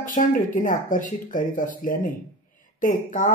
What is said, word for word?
विलक्षण रीतीने आकर्षित करीत असल्याने ते का